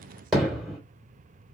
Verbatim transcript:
(no speech)